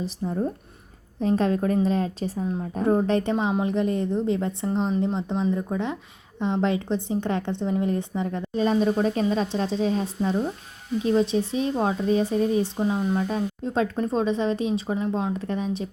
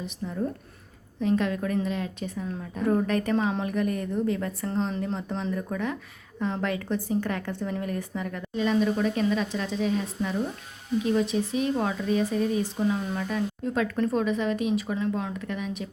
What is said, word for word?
వస్తున్నారు. సో ఇంకా అవి కూడా ఇందులో యాడ్ చేశాను అనమాట. రోడ్డు అయితే మామూలుగా లేదు, బీభత్సంగా ఉంది. మొత్తం అందరూ కూడా బయటకు వచ్చి ఇంకా క్రాకర్స్ ఇవన్నీ వెలిగిస్తున్నారు కదా, పిల్లలందరూ కూడా కింద రచ్చరచ్చ చేసేస్తున్నారు. ఇంక ఇవి వచ్చేసి వాటర్ రియాస్ అయితే తీసుకున్నాం అనమాట. ఇవి పట్టుకుని ఫొటోస్ అవి తీయించుకోవడానికి బాగుంటుంది కదా అని చెప్పి